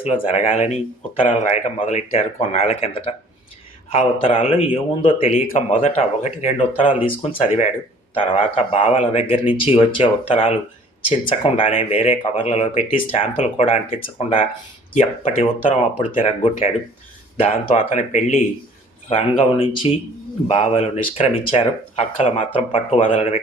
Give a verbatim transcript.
లో జరగాలని ఉత్తరాలు రాయటం మొదలెట్టారు కొన్నాళ్ల కిందట. ఆ ఉత్తరాల్లో ఏముందో తెలియక మొదట ఒకటి రెండు ఉత్తరాలు తీసుకుని చదివాడు. తర్వాత బావల దగ్గర నుంచి వచ్చే ఉత్తరాలు చించకుండానే వేరే కవర్లలో పెట్టి స్టాంపులు కూడా అంటించకుండా ఎప్పటి ఉత్తరం అప్పుడు తిరగొట్టాడు. దాంతో అతని పెళ్ళి రంగం నుంచి బావలు నిష్క్రమించారు. అక్కలు మాత్రం పట్టు వదలని